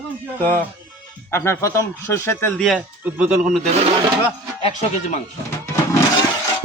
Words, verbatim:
তো আপনার প্রথম সরষের তেল দিয়ে উদ্বোধন করুন। দেবেন মাংস একশো কেজি মাংস।